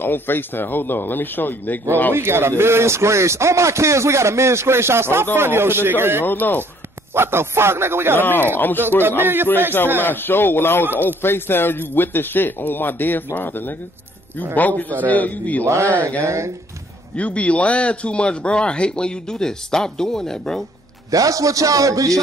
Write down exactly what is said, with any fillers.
On FaceTime. Hold on. Let me show you, nigga. Bro, we got a million screenshots. All my kids, we got a million screenshots. Stop fronting your shit, man. Hold on. What the fuck, nigga? We got no, a million. I'm a, screen, a million I'm screenshot when I showed when I was on FaceTime you with the shit on my dead father, nigga. You man, bogus as hell. You be lying, gang. You be lying too much, bro. I hate when you do this. Stop doing that, bro. That's what y'all be.